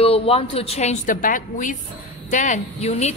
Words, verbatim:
you want to change the back width, then you need